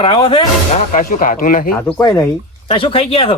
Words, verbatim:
આવો છે? હા, કશું ખાધું નહીં. ખાધું કોઈ નહીં. શું ખાઈ ગયા છો?